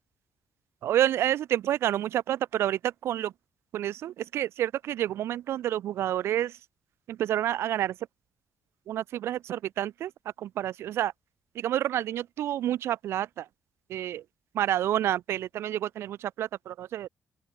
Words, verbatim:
Obvio, en en ese tiempo se ganó mucha plata, pero ahorita con lo, con eso, es que es cierto que llegó un momento donde los jugadores empezaron a, a ganarse unas cifras exorbitantes a comparación, o sea, digamos, Ronaldinho tuvo mucha plata, eh, Maradona, Pelé también llegó a tener mucha plata, pero no sé,